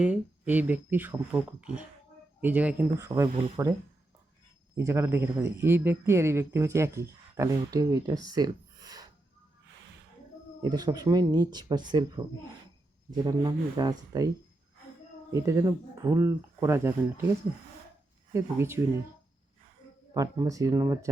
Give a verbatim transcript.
এই ব্যক্তির সম্পর্ক কী, এই জায়গায় কিন্তু সবাই ভুল করে। এই জায়গাটা দেখে নেবেন, এই ব্যক্তি আর এই ব্যক্তি হচ্ছে একই, তাহলে হতে হবে এটা সেলফ। এটা সবসময় নিচ বা সেলফ হবে, যেটার নাম যা আছে তাই। এটা যেন ভুল করা যাবে না, ঠিক আছে? এ তো কিছুই নেই। পার্ট নাম্বার সিরিয়াল নাম্বার চার।